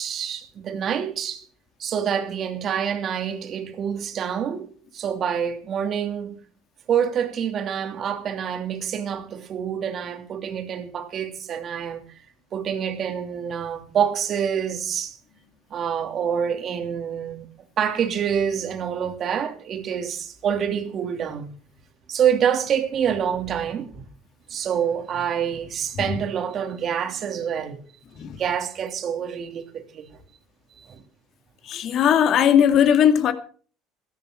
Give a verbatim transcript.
the night so that the entire night it cools down. So by morning four thirty when I'm up and I'm mixing up the food and I'm putting it in buckets and I am putting it in uh, boxes uh, or in packages and all of that, it is already cooled down. So it does take me a long time. So I spend a lot on gas as well. Gas gets over really quickly. Yeah, I never even thought